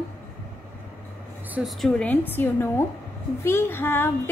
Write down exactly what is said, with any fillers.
So students, you know, we have